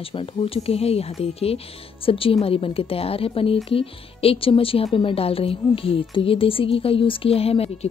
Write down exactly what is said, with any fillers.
पाँच मिनट हो चुके हैं। यहाँ देखिए सब्जी हमारी बनके तैयार है पनीर की। एक चम्मच यहाँ पे मैं डाल रही हूँ घी। तो ये देसी घी का यूज़ किया है मैं।